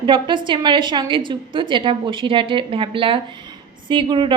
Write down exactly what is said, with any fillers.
doctors চেম্বারের সঙ্গে যুক্ত, যেটা বসিরহাটের ভ্যাবলা শ্রী গুরু